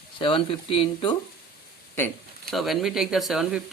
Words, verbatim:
seven fifty into ten. So when we take the seven fifty